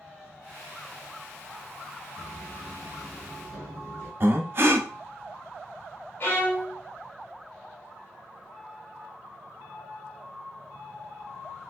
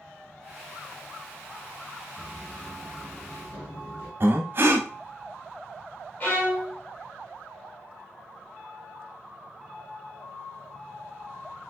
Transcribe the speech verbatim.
Huh?